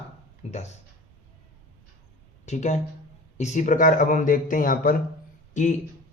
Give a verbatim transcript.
दस। ठीक है, इसी प्रकार अब हम देखते हैं यहाँ पर कि